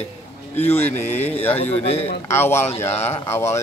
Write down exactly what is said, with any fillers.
Hiu ini ya, hiu ini awalnya awalnya